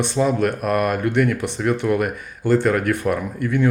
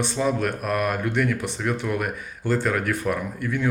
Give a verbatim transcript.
Ослабли, а людині посоветували лити Радіфарм. І він